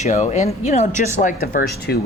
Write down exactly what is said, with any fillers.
show. And, you know, just like the first two